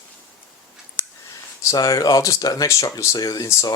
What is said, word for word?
So I'll just, uh, next shot you'll see the inside.